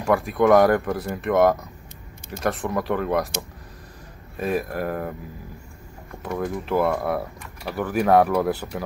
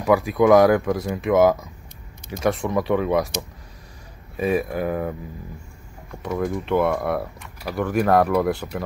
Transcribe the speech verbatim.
in particolare per esempio ha il trasformatore guasto e ehm, ho provveduto a, a, ad ordinarlo adesso appena